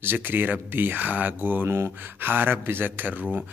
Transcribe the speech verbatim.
ذكري ربي ها قونو ها ربي ذكروا